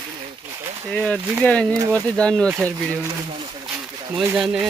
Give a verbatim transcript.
ए बिग्रेर इन्जिन गर्दै जानु छ यार भिडियोमा मैले जाने